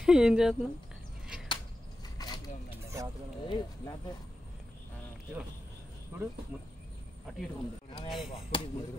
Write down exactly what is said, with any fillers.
ఏం చేస్తున్నావు? అటు ఇటు